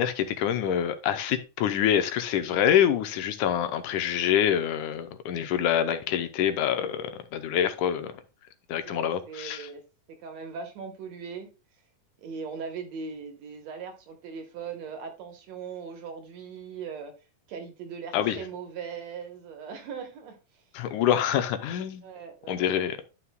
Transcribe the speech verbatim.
Qui était quand même euh, assez pollué. Est-ce que c'est vrai ou c'est juste un, un préjugé euh, au niveau de la, la qualité bah, euh, bah, de l'air, quoi, euh, directement là-bas? C'est c'est quand même vachement pollué. Et on avait des, des alertes sur le téléphone, euh, attention aujourd'hui, euh, qualité de l'air Ah oui, très mauvaise. oula, Ouais, on ouais. dirait.